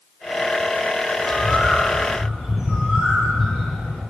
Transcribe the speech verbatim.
(no speech)